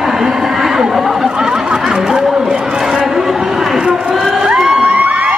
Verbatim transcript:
นะจ๊ะหรือว่าถ่ายรูปถ่ายรูปที่ถ่ายชม